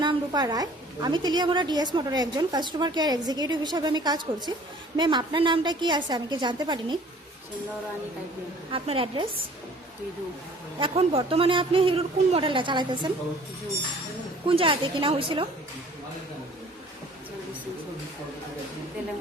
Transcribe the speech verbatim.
নাম রূপা রায়, আমি তেলিয়ামুড়া ডিএস মোটরে একজন কাস্টমার কেয়ার এক্সিকিউটিভ হিসাবে আমি কাজ করছি। ম্যাম, আপনার নামটা কি আছে আমি কি জানতে পারিনি? আপনার অ্যাড্রেস? এখন বর্তমানে আপনি হিরোর কোন মডেলটা চালাইতেছেন? কোন জায়গাতে কিনা হয়েছিল?